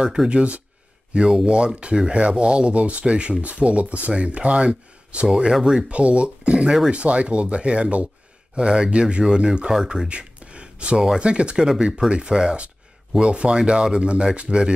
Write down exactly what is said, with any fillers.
cartridges, you'll want to have all of those stations full at the same time. So every pull, every cycle of the handle uh, gives you a new cartridge. So I think it's going to be pretty fast. We'll find out in the next video.